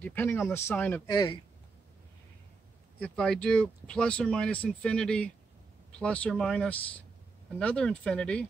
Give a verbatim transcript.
depending on the sign of A. If I do plus or minus infinity, plus or minus another infinity,